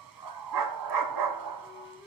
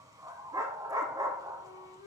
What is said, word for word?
(no speech)